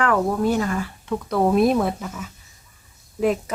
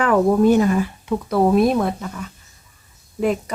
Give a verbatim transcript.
เก้าบ่มีนะคะทุกโตมีหมดนะคะเลข